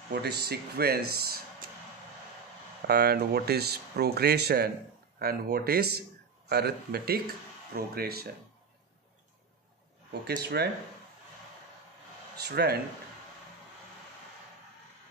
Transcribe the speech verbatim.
what is sequence, and what is progression, and what is arithmetic progression. Okay student? Student,